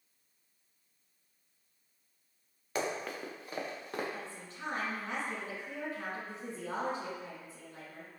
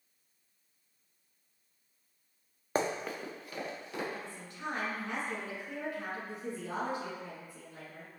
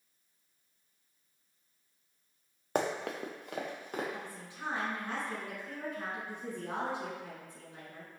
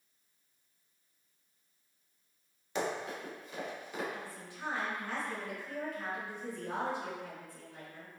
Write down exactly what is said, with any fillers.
At the same time, he has given a clear account of the physiology of pregnancy and labor,